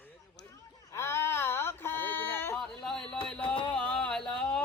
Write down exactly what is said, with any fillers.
อ่าโอเคเลยเลยเลยเลย